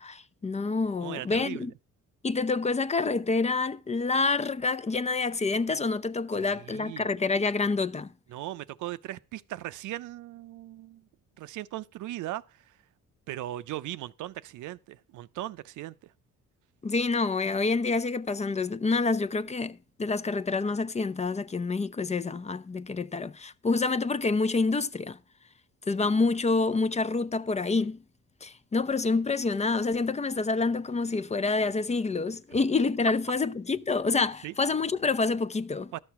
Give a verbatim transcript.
No, No, era ven. terrible. ¿Y te tocó esa carretera larga, llena de accidentes, o no te tocó la, la Sí, carretera ya grandota? no, me tocó de tres pistas recién, recién construidas, pero yo vi un montón de accidentes, montón de accidentes. Sí, no, eh, hoy en día sigue pasando. Es una de las, yo creo que de las carreteras más accidentadas aquí en México es esa, ah, de Querétaro. Pues justamente porque hay mucha industria. Entonces va mucho, mucha ruta por ahí. No, pero estoy impresionada. O sea, siento que me estás hablando como si fuera de hace siglos. Y, y literal fue hace poquito. O sea, Sí, fue hace mucho, pero fue hace poquito. fue,